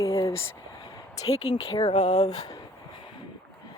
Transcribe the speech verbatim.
is taking care of